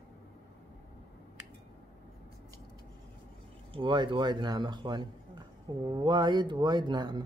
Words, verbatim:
وايد وايد ناعمة اخواني، وايد وايد ناعمة.